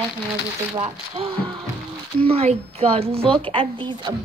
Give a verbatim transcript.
My God, look at these